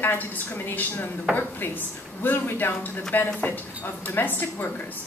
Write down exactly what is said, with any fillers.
anti-discrimination in the workplace will redound to the benefit of domestic workers.